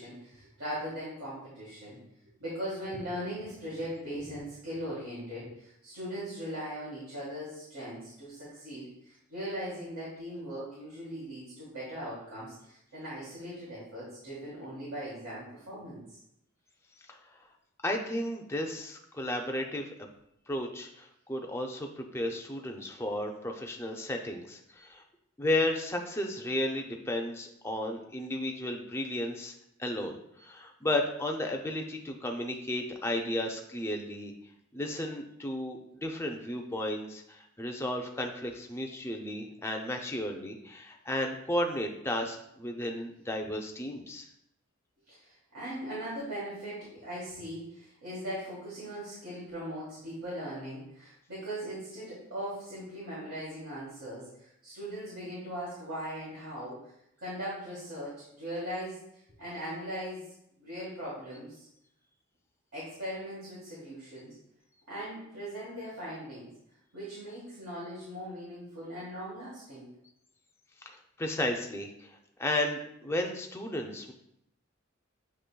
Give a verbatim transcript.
rather than competition. Because when learning is project based and skill oriented, students rely on each other's strengths to succeed, realizing that teamwork usually leads to better outcomes than isolated efforts driven only by exam performance. I think this collaborative approach could also prepare students for professional settings where success really depends on individual brilliance alone, but on the ability to communicate ideas clearly, listen to different viewpoints, resolve conflicts mutually and maturely, and coordinate tasks within diverse teams. And another benefit I see is that focusing on skill promotes deeper learning because instead of simply memorizing answers, students begin to ask why and how, conduct research, realize and analyze real problems, experiments with solutions, and present their findings, which makes knowledge more meaningful and long lasting. Precisely. And when students